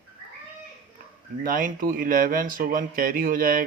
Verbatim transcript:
Nine to eleven, so one carry हो जाएगा।